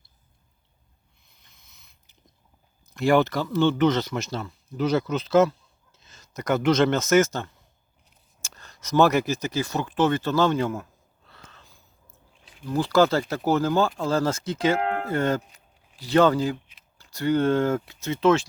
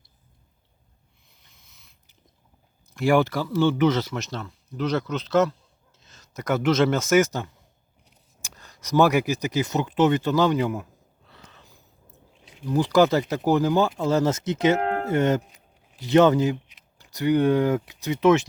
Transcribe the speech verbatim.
Ягодка, ну, дуже смачна, дуже хрустка, така дуже м'ясиста. Смак якийсь такий фруктовий тона в ньому. Муската як такого нема, але наскільки е, явні цві, цвіточні